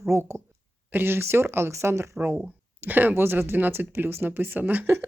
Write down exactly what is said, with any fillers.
року. Режисер Олександр Роу. Возраст дванадцять плюс написано.